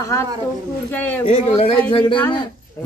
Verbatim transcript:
हाथ तो टूट जाए। एक लड़ाई झगड़े में